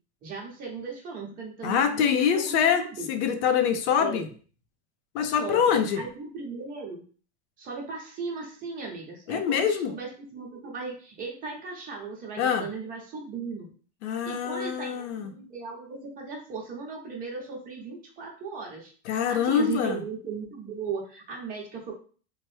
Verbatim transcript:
Já no segundo eles falam, não fica gritando Ah, comigo que tem eu isso, também é? Se subi. gritar, o neném É, sobe? Mas sobe pra sobe. Aí onde? no primeiro, sobe pra cima, assim, amiga. É É como se mesmo? estivesse em cima da sua barriga. Ele tá encaixado, você vai gritando, Ah, ele vai subindo. E quando ele tá ah, encaixado, o ideal é você fazer a força. No meu primeiro, eu sofri vinte e quatro horas. A tiazinha caramba! pegou, foi muito boa. A médica foi.